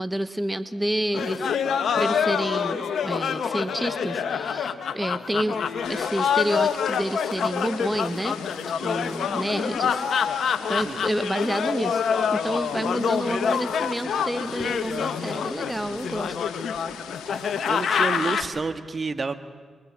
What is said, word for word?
amadurecimento deles, pra eles serem é, cientistas, é, tem esse estereótipo deles serem bobões, né? Tipo, nerds. Então, é baseado nisso. Então vai mudando o amadurecimento deles ao longo da série. É legal, eu gosto. Eu tinha noção de que dava